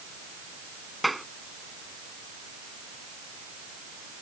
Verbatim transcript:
(no speech)